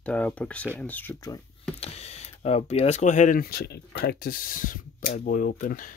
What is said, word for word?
the Percocet and the strip joint. Uh, but yeah, let's go ahead and crack this bad boy open.